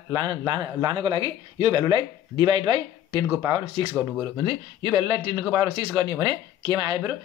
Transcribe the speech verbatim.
लानको लागि यो भ्यालुलाई divide by ten को power six गर्नु पर्यो भने यो भ्यालुलाई टेन को पावर सिक्स गर्ने भने केमा आयो फेरि